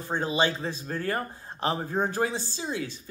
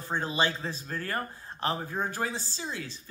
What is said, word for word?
free to like this video. Um, if you're enjoying the series,